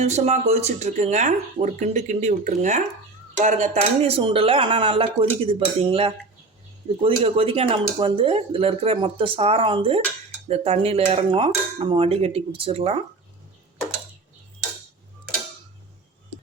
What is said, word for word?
நிமிஷமாக கொதிச்சிட்ருக்குங்க. ஒரு கிண்டு கிண்டி விட்டுருங்க. பாருங்கள் தண்ணி சுண்டலை, ஆனால் நல்லா கொதிக்குது பார்த்தீங்களா. இது கொதிக்க கொதிக்க நம்மளுக்கு வந்து இதில் இருக்கிற மொத்த சாரம் வந்து இந்த தண்ணியில் இறங்கும். நம்ம வடிகட்டி குடிச்சிடலாம்.